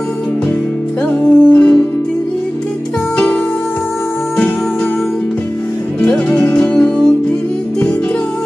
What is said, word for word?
(no speech)